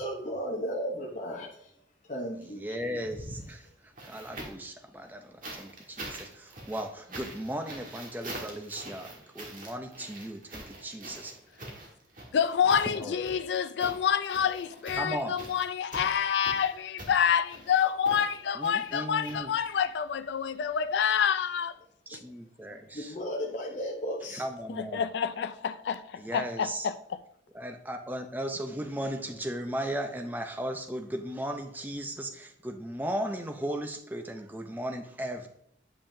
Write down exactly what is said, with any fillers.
Good morning, everybody. Thank you. Yes. Thank you, Jesus. Wow. Good morning, Evangelist Valencia. Good morning to you. Thank you, Jesus. Good morning, Jesus. Good morning, Holy Spirit. Good morning, everybody. Good morning, good morning, good morning, good morning. Wake up, wake up, wake up, wake up. Jesus. Good morning, my neighbors. Come on, man. Yes. And, uh, and also good morning to Jeremiah and my household. Good morning, Jesus. Good morning, Holy Spirit, and good morning, everyone.